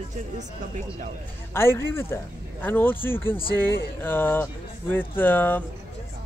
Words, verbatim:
is coming down. I agree with that. And also you can say uh, with uh,